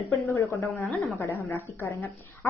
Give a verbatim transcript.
நற்பண்புகளை கொண்டவங்க தாங்க நம்ம கடகம் ராசிக்காரங்க.